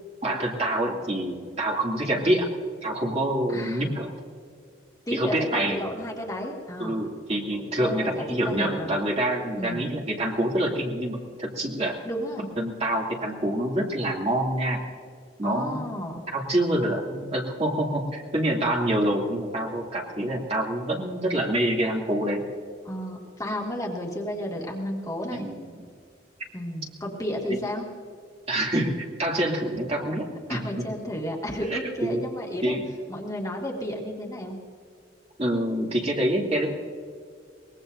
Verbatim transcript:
bản thân tao ấy thì tao không thích ăn vịa, tao không có nhức đâu. Thì Tí không biết lại mày. lộn hai cái đấy. Ờ. Ừ, thì, thì thường người ta hay hiểu nhầm và người ta người ta nghĩ là cái thắng cuốn rất là kinh, nhưng mà thật sự là Đúng rồi. bản thân tao cái thắng cuốn nó rất là ngon nha. Nó Ồ. tao chưa bao giờ ờ, không không không tất nhiên là tao ăn nhiều rồi, nhưng mà tao cảm thấy là tao vẫn rất là mê cái thắng cuốn đấy. Ờ, tao mới là người chưa bao giờ được ăn măng cố này. Ừ. Còn pịa thì sao? Tao chưa thử nên tao không biết. Mà chưa thử à? Ok, nhưng mà ý là thì mọi người nói về pịa như thế này không? ừ, thì cái đấy cái đấy